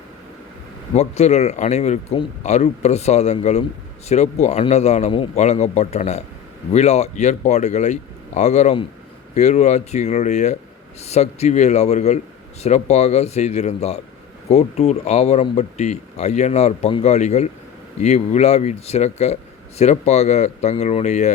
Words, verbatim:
பக்தர்கள் அனைவருக்கும் அருட்பிரசாதங்களும் சிறப்பு அன்னதானமும் வழங்கப்பட்டன. விழா ஏற்பாடுகளை அகரம் பேரூராட்சிகளுடைய சக்திவேல் அவர்கள் சிறப்பாக செய்திருந்தார். கோட்டூர் ஆவரம்பட்டி ஐயனார் பங்காளிகள் இவ்விழாவில் சிறக்க சிறப்பாக தங்களுடைய